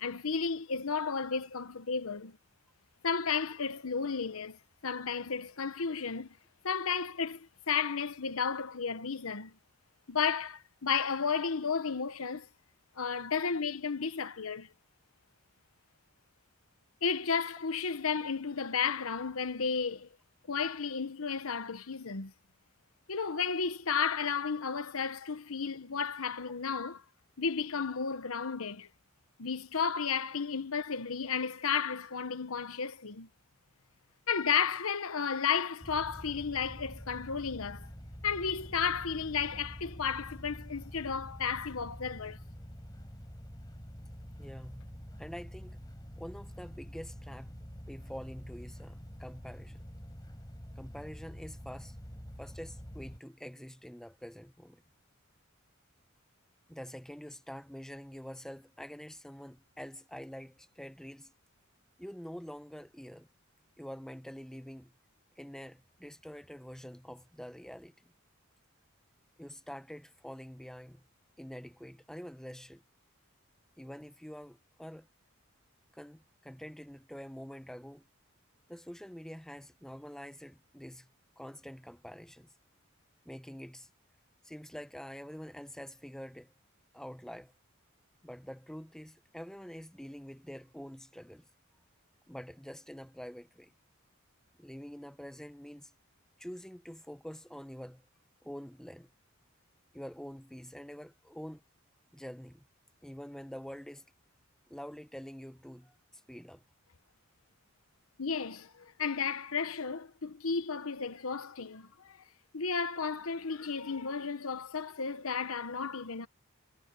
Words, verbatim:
And feeling is not always comfortable. Sometimes it's loneliness, sometimes it's confusion, sometimes it's sadness without a clear reason. But by avoiding those emotions uh, doesn't make them disappear. It just pushes them into the background when they quietly influence our decisions. You know, when we start allowing ourselves to feel what's happening now, we become more grounded. We stop reacting impulsively and start responding consciously. And that's when uh, life stops feeling like it's controlling us. And we start feeling like active participants instead of passive observers. Yeah, and I think one of the biggest trap we fall into is uh, comparison. Comparison is fast, fastest way to exist in the present moment. The second you start measuring yourself against someone else highlighted reels, you no longer here. You are mentally living in a distorted version of the reality. You started falling behind, inadequate, or even rushed. Even if you are, are con- content into a moment ago, the social media has normalized these constant comparisons, making it s- seems like uh, everyone else has figured out life. But the truth is, everyone is dealing with their own struggles, but just in a private way. Living in the present means choosing to focus on your own lane, your own peace, and your own journey, even when the world is loudly telling you to speed up. Yes, and that pressure to keep up is exhausting. We are constantly chasing versions of success that are not even ours.